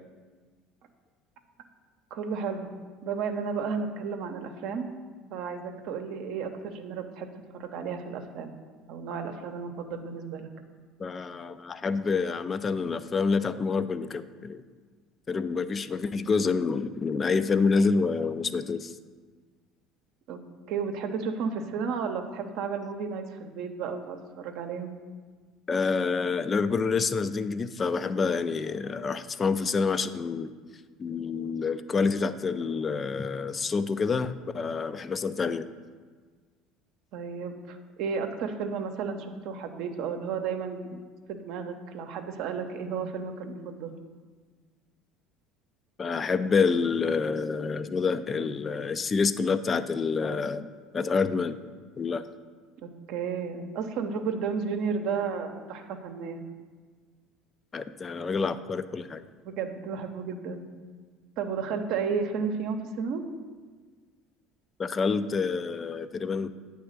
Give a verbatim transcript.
كله حلو. بما اننا بقى هنتكلم عن الافلام، فعايزك تقولي ايه اكتر جنرا بتحب تتفرج عليها في الافلام، او نوع الافلام المفضل بالنسبه لك. بحب عامة الأفلام اللي بتاعت مارفل وكده يعني. تقريبا مفيش مفيش جزء من, من أي فيلم نازل و- وما سمعتوش. اوكي، وبتحب تشوفهم في السينما ولا بتحب تعمل موفي نايت في البيت بقى وتقعد تتفرج عليهم؟ آه لما بيكونوا لسه نازلين جديد فبحب يعني أروح أسمعهم في السينما عشان ال- الكواليتي بتاعت ال- الصوت وكده ب- بحب أستمتع بيها. طيب، ايه اكتر فيلم مثلا شفته وحبيته، او اللي هو دايما في دماغك لو حد سألك ايه هو فيلمك المفضل؟ بحب ال اسمه ده ال- السيريز كلها بتاعت ال بتاعت ايرون مان كلها. اوكي، اصلا روبرت داون جونيور ده تحفة فنية. ده راجل عبقري في كل حاجة. بجد بحبه جدا. طب ودخلت اي فيلم فيهم في السينما؟ دخلت آه، تقريبا